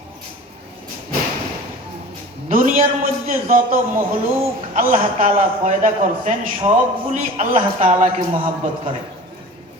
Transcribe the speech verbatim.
দুনিয়ার মধ্যে যত মখলুক আল্লাহ তাআলা পয়দা করছেন সবগুলি আল্লাহ তাআলাকে মহব্বত করে।